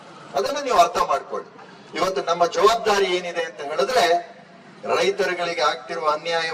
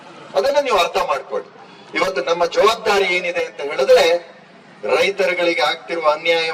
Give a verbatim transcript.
ಅದನ್ನ ನೀವು ಅರ್ಥ ಮಾಡ್ಕೊಳ್ಳಿ. ಇವತ್ತು ನಮ್ಮ ಜವಾಬ್ದಾರಿ ಏನಿದೆ ಅಂತ ಹೇಳಿದ್ರೆ, ರೈತರುಗಳಿಗೆ ಆಗ್ತಿರುವ ಅನ್ಯಾಯ